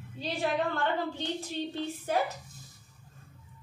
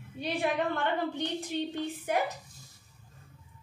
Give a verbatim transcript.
ये जाएगा हमारा कंप्लीट थ्री पीस सेट।